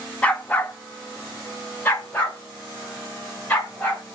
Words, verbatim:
(no speech)